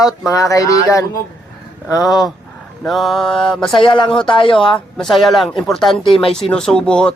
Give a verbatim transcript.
Mga kaibigan. Oo. No, masaya lang ho tayo ha. Masaya lang. Importante may sinusubo ho